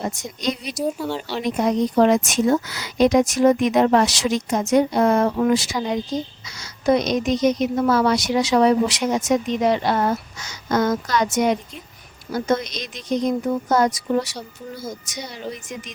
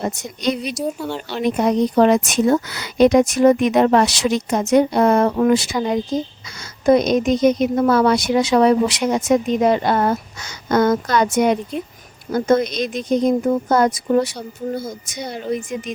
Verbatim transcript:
আচ্ছা, এই ভিডিওটা আমার অনেক আগেই করা ছিল। এটা ছিল দিদার বাৎসরিক কাজের অনুষ্ঠান আর কি। তো এইদিকে কিন্তু মা মাসিরা সবাই বসে গেছে দিদার কাজে আর কি। তো এইদিকে কিন্তু কাজগুলো সম্পূর্ণ হচ্ছে, আর ওই যে